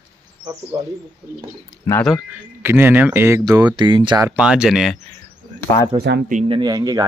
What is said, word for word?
आपको गाड़ी बुक करनी पड़ेगी ना। तो कितने जने हम, एक दो तीन चार पाँच जने हैं, पाँच में से हम तीन जने जाएंगे गाड़ी